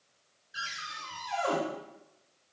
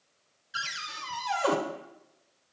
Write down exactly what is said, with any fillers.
(no speech)